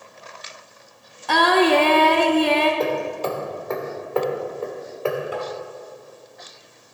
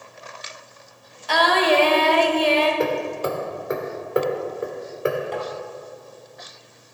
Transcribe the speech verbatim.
Oh yeah, yeah.